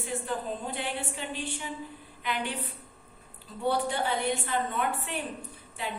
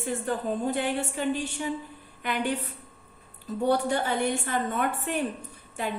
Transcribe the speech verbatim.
this is the homozygous condition, and if both the alleles are not same, then